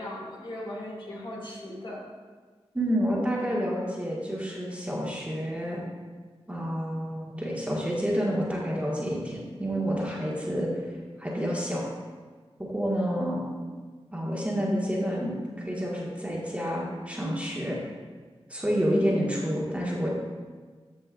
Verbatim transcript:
这样的，因为我还是挺好奇的。嗯，我大概了解，就是小学，啊、对，小学阶段的我大概了解一点，因为我的孩子还比较小。不过呢，啊、我现在的阶段可以叫是在家上学，所以有一点点出入，但是我